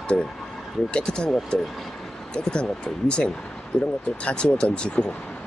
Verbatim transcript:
것들, 그리고 깨끗한 것들, 깨끗한 것들, 위생 이런 것들 다 지워 던지고